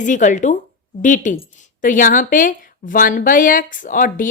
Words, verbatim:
Is equal to D T. तो यहाँ पे वन बाई एक्स और डी